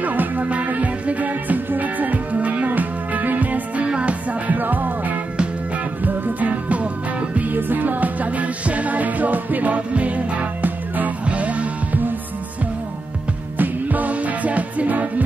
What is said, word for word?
När man egentligen tycker och tänker något. Det blir mest en massa prat. Och plugget är på och bio såklart. Jag vill känna en kropp i vad mer. Hör pulsen slå. Din mun tätt i något mer.